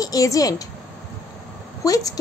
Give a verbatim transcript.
agent which